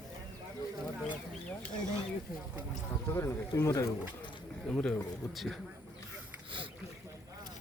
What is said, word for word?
বুঝছি।